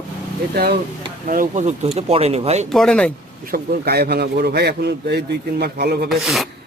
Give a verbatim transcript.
এটাও মানে উপযুক্ত হতে পড়েনি ভাই, পড়ে নাই। সব গায়ে ভাঙা গরু ভাই, এখন এই দুই তিন মাস ভালোভাবে